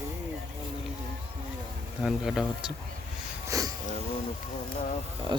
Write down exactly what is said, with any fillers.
ধান কাটা হচ্ছে।